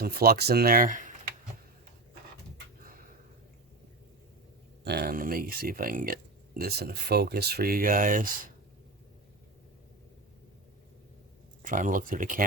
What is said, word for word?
some flux in there. And let me see if I can get this in focus for you guys. Trying to look through the camera.